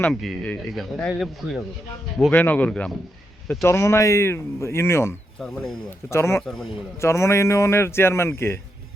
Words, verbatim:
নাম কি এই গ্রাম? ভোগাইনগর গ্রাম। তো চরমনাই ইউনিয়ন, চরমনাই ইউনিয়নের চেয়ারম্যান কে?